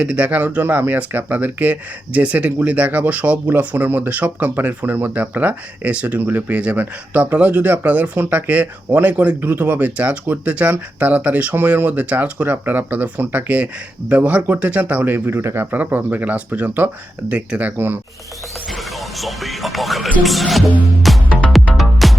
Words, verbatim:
এটি দেখানোর জন্য আমি আজকে আপনাদেরকে যে সেটিংগুলি দেখাবো সবগুলো ফোনের মধ্যে সব কোম্পানির ফোনের মধ্যে আপনারা এই সেটিংগুলি পেয়ে যাবেন। তো আপনারা যদি আপনাদের ফোনটাকে অনেক অনেক দ্রুতভাবে চার্জ করতে চান, তাড়াতাড়ি সময়ের মধ্যে চার্জ করে আপনারা আপনাদের ফোনটাকে ব্যবহার করতে চান, তাহলে এই ভিডিওটাকে আপনারা প্রথম থেকে লাস্ট পর্যন্ত দেখতে থাকুন।